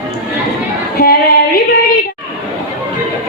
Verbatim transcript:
Have everybody